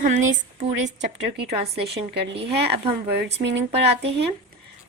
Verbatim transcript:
हमने इस पूरे चैप्टर की ट्रांसलेशन कर ली है। अब हम वर्ड्स मीनिंग पर आते हैं।